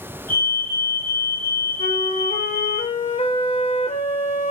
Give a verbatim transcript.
(no speech)